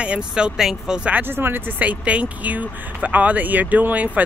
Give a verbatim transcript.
I am so thankful. So I just wanted to say thank you for all that you're doing, for